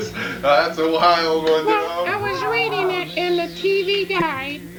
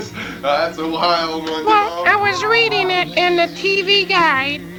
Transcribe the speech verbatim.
That's Ohio going down. Well, I was reading it in the T V guide.